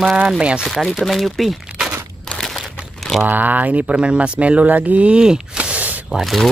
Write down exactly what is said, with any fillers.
teman, banyak sekali permen Yupi. Wah, ini permen marshmallow lagi. Waduh.